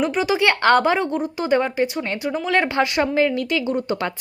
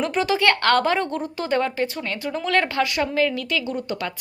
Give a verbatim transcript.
অনুব্রতকে আবারও গুরুত্ব দেওয়ার পেছনে তৃণমূলের ভারসাম্যের নীতি গুরুত্ব পাচ্ছে।